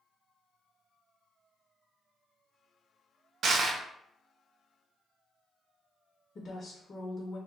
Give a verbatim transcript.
The dust rolled away.